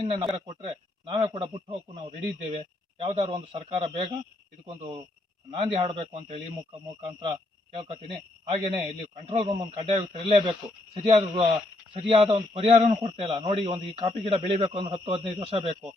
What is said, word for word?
ನಗರ ಕೊಟ್ಟರೆ ನಾವೇ ಕೂಡ ಬಿಟ್ಟು ಹೋಗಕ್ಕೂ ನಾವು ರೆಡಿ ಇದ್ದೇವೆ. ಯಾವುದಾದ್ರು ಒಂದು ಸರ್ಕಾರ ಬೇಗ ಇದಕ್ಕೊಂದು ನಾಂದಿ ಹಾಡಬೇಕು ಅಂತೇಳಿ ಈ ಮುಖ ಮುಖಾಂತರ ಕೇಳ್ಕೊತೀನಿ. ಹಾಗೆಯೇ ಇಲ್ಲಿ ಕಂಟ್ರೋಲ್ ರೂಮ್ ಒಂದು ಕಡ್ಡಾಯ ತೆರಲೇಬೇಕು. ಸರಿಯಾದ ಸರಿಯಾದ ಒಂದು ಪರಿಹಾರನೂ ಕೊಡ್ತಾ ಇಲ್ಲ ನೋಡಿ. ಒಂದು ಈ ಕಾಫಿ ಗಿಡ ಬೆಳಿಬೇಕು ಅಂದ್ರೆ ಹತ್ತು ಹದಿನೈದು ವರ್ಷ ಬೇಕು.